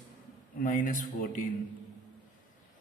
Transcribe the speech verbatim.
minus fourteen.